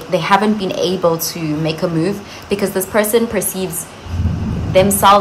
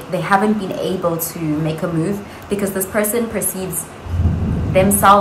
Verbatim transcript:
they haven't been able to make a move because this person perceives themselves